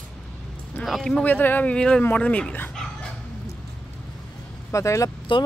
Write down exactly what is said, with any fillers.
No, aquí me voy a traer a vivir el amor de mi vida. Va a traer la, todo